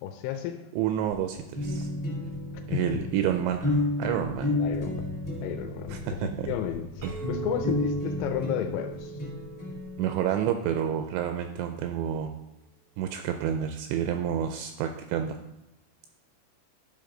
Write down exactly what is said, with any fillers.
O se hace uno, dos y tres. El Iron Man. Iron Man. Iron Man. Iron Man. Pues, ¿cómo sentiste esta ronda de juegos? Mejorando, pero claramente aún tengo mucho que aprender. Seguiremos practicando.